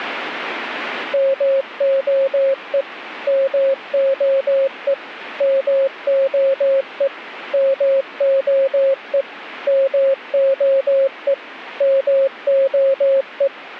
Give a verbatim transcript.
(no speech)